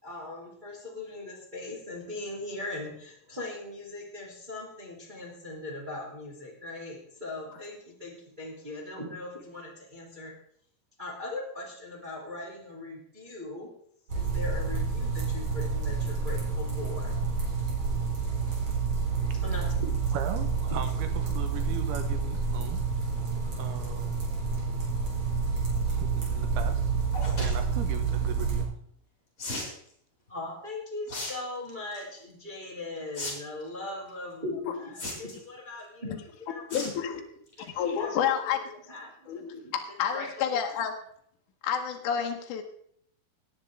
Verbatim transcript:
um, for saluting the space and being here and playing music. There's something transcendent about music, right? So thank you, thank you, thank you. I don't know if you wanted to answer our other question about writing a review. Is there a review that you've written that you're grateful for? I'm not. Well, I'm grateful for the reviews I've given this film um, in the past, and I still give it a good review. Oh, thank you so much, Jaden. I love, love, love. What about you? Well, I, I was gonna, uh, I was going to